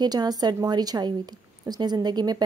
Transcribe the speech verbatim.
जहाँ सर्द मोहरी छाई हुई थी। उसने ज़िंदगी में